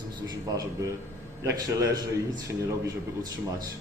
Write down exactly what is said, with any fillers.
zużywa, żeby jak się leży i nic się nie robi, żeby utrzymać